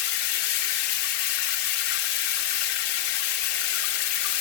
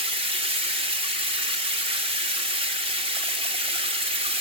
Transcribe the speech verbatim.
(no speech)